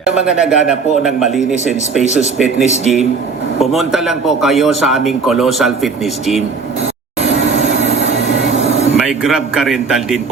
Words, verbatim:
Mga naghanap po ng malinis and spacious fitness gym, pumunta lang po kayo sa aming Colossal Fitness Gym. May Grab ka rental din po.